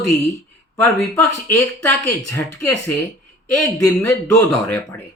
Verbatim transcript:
मोदी पर विपक्ष एकता के झटके से एक दिन में दो दौरे पड़े।